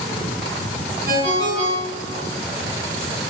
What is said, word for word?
(no speech)